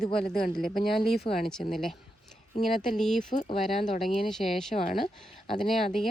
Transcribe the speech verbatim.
ഇതുപോലെ ഇത് കണ്ടില്ലേ, ഇപ്പം ഞാൻ ലീഫ് കാണിച്ചെന്നില്ലേ, ഇങ്ങനത്തെ ലീഫ് വരാൻ തുടങ്ങിയതിന് ശേഷമാണ് അതിനെ അധികം